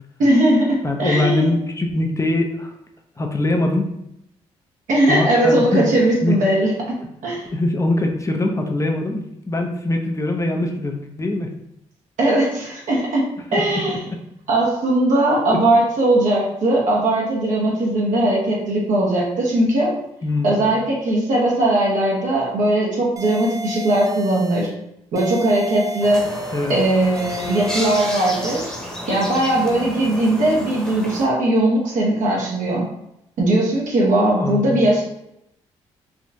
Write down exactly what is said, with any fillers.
Ben o verdiğin küçük nükteyi hatırlayamadım. Ama Evet, sen onu kaçırmışsın belli. onu kaçırdım, hatırlayamadım. Ben simetri diyorum ve yanlış gidiyorum, değil mi? Evet. Aslında abartı olacaktı. Abartı dramatizmde hareketlilik olacaktı. Çünkü Hmm. özellikle kilise ve saraylarda böyle çok dramatik ışıklar kullanılır. Böyle çok hareketli e, Evet. yapılar vardır. Yani bayağı böyle girdiğinde bir duygusal bir yoğunluk seni karşılıyor. Diyorsun ki, wow, burada bir Anladım.